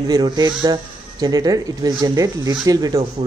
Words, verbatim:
we rotate the generator, it will generate little bit of food.